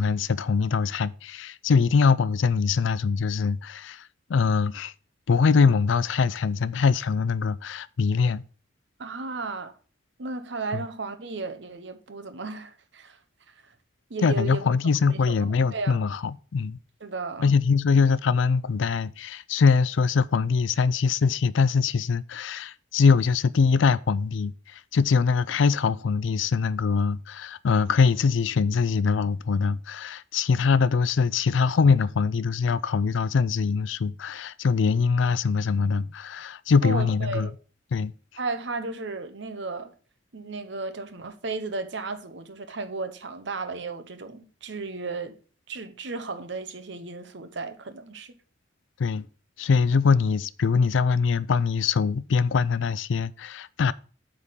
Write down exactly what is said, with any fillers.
来吃同一道菜，就一定要保证你是那种就是，嗯、不会对某道菜产生太强的那个迷恋。啊，那看来这嗯，皇帝也也也不怎么，也对啊，感觉也也不怎么皇帝生活也没那什么。有那么对啊，好。嗯。是的。而且听说就是他们古代虽然说是皇帝三妻四妾，但是其实只有就是第一代皇帝，就只有那个开朝皇帝是那个呃可以自己选自己的老婆的，其他的都是其他后面的皇帝都是要考虑到政治因素，就联姻啊什么什么的，就比如哦，你那个对，对。他他就是那个那个叫什么妃子的家族，就是太过强大了，也有这种制约、制制衡的这些因素在，可能是。对，所以如果你比如你在外面帮你守边关的那些大